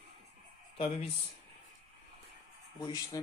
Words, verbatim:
Tabii biz bu işlemi